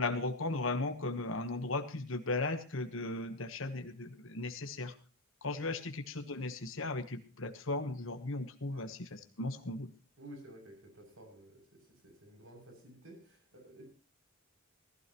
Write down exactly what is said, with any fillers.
la brocante vraiment comme un endroit plus de balade que de d'achat né de nécessaire. Quand je veux acheter quelque chose de nécessaire avec les plateformes, aujourd'hui, on trouve assez facilement ce qu'on veut. Oui, oui, c'est vrai qu'avec les plateformes, heu, c'est c'est c'est c'est une grande facilité. Heu, et